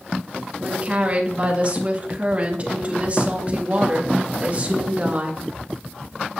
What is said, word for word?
When carried by the swift current into this salty water, they soon die.